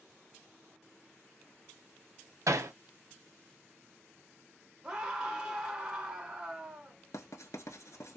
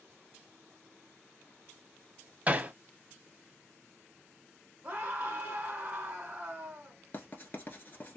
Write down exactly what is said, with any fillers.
(no speech)